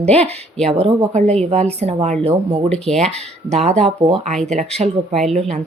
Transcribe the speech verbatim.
ముందే ఎవరో ఒకళ్ళు ఇవ్వాల్సిన వాళ్ళు మొగుడికి దాదాపు ఐదు లక్షల రూపాయలు లంచం